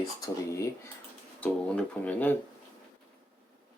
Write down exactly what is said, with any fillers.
스토리 또 오늘 보면은